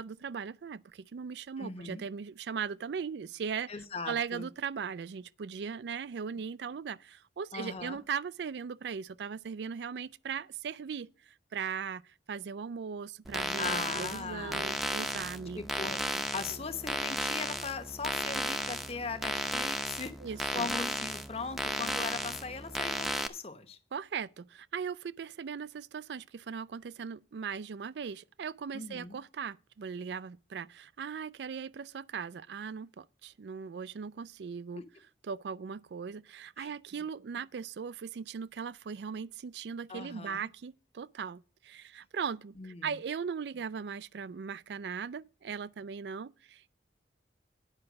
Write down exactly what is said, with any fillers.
do trabalho, eu falei: "Ai, por que que não me chamou? Podia ter Uhum. me chamado também, se é colega do Exato. trabalho, a gente podia, né, reunir em tal lugar". Ou seja, eu não Aham. estava servindo pra isso, eu estava servindo realmente pra servir, pra fazer o almoço, pra ver uma Ah, televisão, sentar, me tipo, a sua serventia era pra só servir pra ter a Netflix, o Isso. almocinho pronto, quando era pra sair, ela saía com outras pessoas. Correto. Aí eu fui percebendo essas situações, porque foram acontecendo mais de uma vez. Aí eu comecei a Uhum. cortar, tipo, ele ligava pra: "Ai, quero ir aí pra sua casa". "Ah, não pode, não hoje não consigo, tô com alguma coisa". Aí aquilo na pessoa eu fui sentindo que ela foi realmente sentindo aquele Aham. baque total. Pronto, aí Hum. eu não ligava mais pra marcar nada, ela também não.